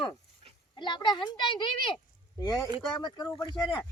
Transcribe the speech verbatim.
એટલે આપણે હંતાઈ દેવી એ ઈ તો એમ જ કરવું પડશે ને